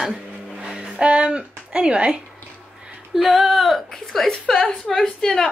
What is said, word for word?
Um, anyway, look, he's got his first roast dinner.